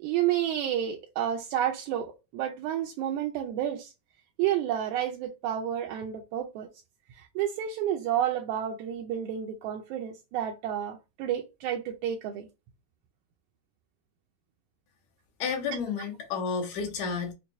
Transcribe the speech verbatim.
You may uh, start slow, but once momentum builds, you'll uh, rise with power and purpose. This session is all about rebuilding the confidence that uh, today tried to take away. Every moment of recharge